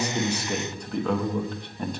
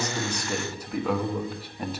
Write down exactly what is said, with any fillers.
for the state to be overlooked and